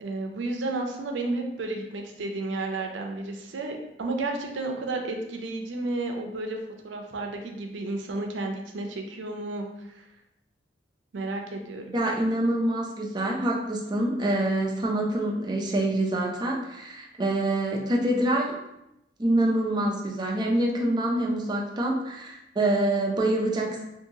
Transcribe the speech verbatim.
Eee, bu yüzden aslında benim hep böyle gitmek istediğim yerlerden birisi ama gerçekten o kadar etkileyici mi? O böyle fotoğraflardaki gibi insanı kendi içine çekiyor mu? Merak ediyorum. Ya, inanılmaz güzel, haklısın. Eee, sanatın, eee, şehri zaten. Eee, katedral inanılmaz güzel. Hem yakından hem uzaktan, eee, bayılacaksın.